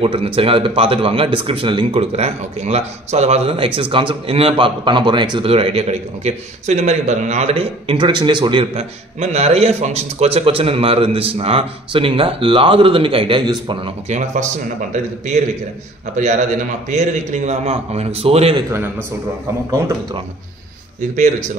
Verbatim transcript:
போட்டுருந்தேன் சரிங்களா. அதை போய் பார்த்துட்டு வாங்க, டிஸ்கிரிப்ஷனில் லிங்க் கொடுக்குறேன் ஓகேங்களா. ஸோ அதை பார்த்து எக்ஸஸ் கான்செப்ட் என்ன பார்க்க பண்ண போகிறேன் எக்ஸஸ் பற்றி ஒரு ஐடியா கிடைக்கும் ஓகே. ஸோ இந்த மாதிரி பாருங்கள், நான் ஆல்ரெடி இன்ட்ரோடக்ஷன்லேயே சொல்லியிருப்பேன், இந்த மாதிரி நிறைய ஃபங்க்ஷன்ஸ் கொச்ச கொச்சன்னு இந்த மாதிரி இருந்துச்சுன்னா ஸோ நீங்கள் லாகரிதமிக் ஐடியா யூஸ் பண்ணணும் ஓகேங்களா. ஃபஸ்ட்டு என்ன பண்ணுறேன், இதுக்கு பேர் வைக்கிறேன். அப்போ யாராவது என்னம்மா பேர் வைக்கலீங்களாமா, அவன் எனக்கு சோரே வைக்கிறாங்க என்ன சொல்கிறாங்க, அம்மா கவுண்டர் கொடுத்துருவாங்க. இதுக்கு பேர் வச்சிடலாம்.